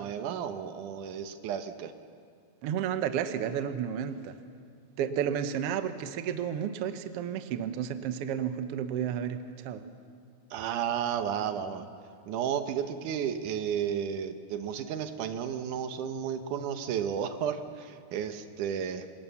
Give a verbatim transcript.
nueva o, o es clásica? Es una banda clásica, es de los noventa. Te, te lo mencionaba porque sé que tuvo mucho éxito en México, entonces pensé que a lo mejor tú lo podías haber escuchado. Ah, va, va, va. No, fíjate que eh, de música en español no soy muy conocedor. Este,